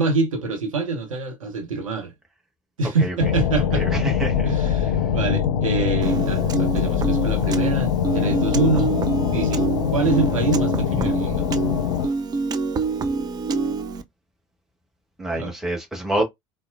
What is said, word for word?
bajito, pero si fallas no te hagas a sentir mal. Ok, ok, ok, ok. Vale, eh, empecemos pues con la primera. tres, dos, uno. Dice, ¿cuál es el país más pequeño del mundo? Ay, no sé, es, es mod.